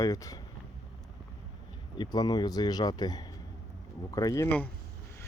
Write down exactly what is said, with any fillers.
і планують заїжджати в Україну.